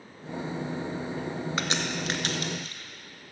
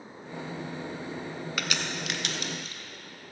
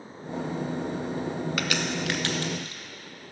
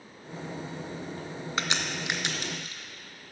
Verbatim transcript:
(no speech)